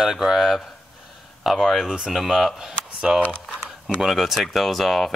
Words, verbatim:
got a grab. I've already loosened them up, so I'm gonna go take those off.